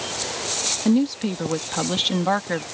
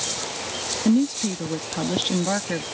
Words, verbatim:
A newspaper was published in Barker